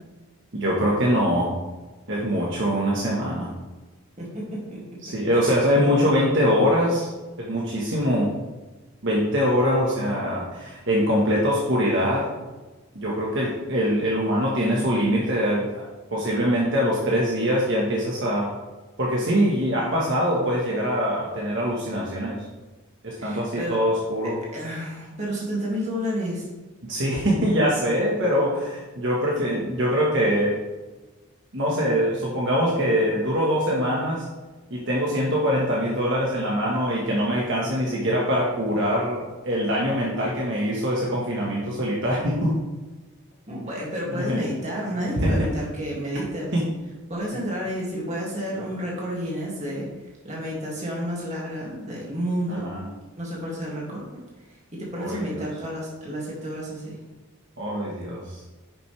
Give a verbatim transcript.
Yo creo que no, es mucho una semana. Sí, o sea, es mucho veinte horas, es muchísimo. Veinte horas, o sea, en completa oscuridad. Yo creo que el, el- el humano tiene su límite, eh, posiblemente a los tres días ya empiezas a... Porque sí, ha pasado, puedes llegar a tener alucinaciones, estando así Pero, todo eh, oscuro. pero setenta mil dólares. Sí, ya sé, pero yo prefiero, yo creo que, no sé, supongamos que duro dos semanas y tengo ciento cuarenta mil dólares en la mano y que no me alcance ni siquiera para curar el daño mental que me hizo ese confinamiento solitario. Bueno, pero puedes meditar, nadie te va a evitar que medites. Puedes entrar y decir, voy a hacer un récord Guinness de la meditación más larga del mundo. Ah, No sé cuál es el récord. Y te pones a ay meditar Dios, todas las, las siete horas así. ay Dios.